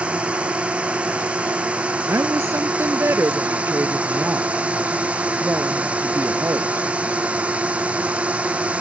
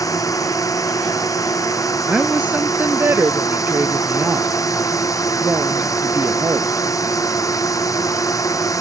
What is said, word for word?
I want something better than I traded me out. Now I have to be a host.